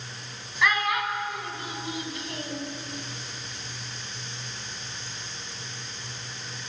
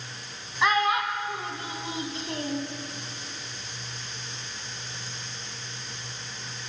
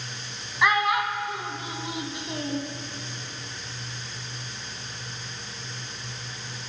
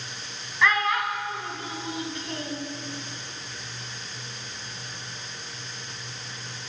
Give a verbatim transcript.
I actually need to.